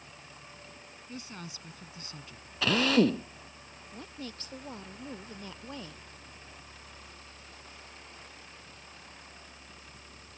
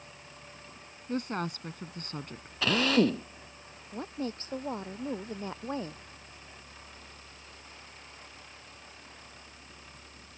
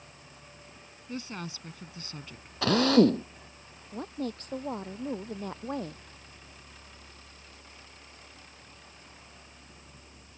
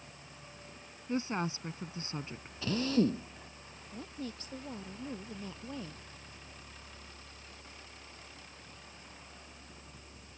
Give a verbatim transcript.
this aspect of the subject. What makes the water move in that way?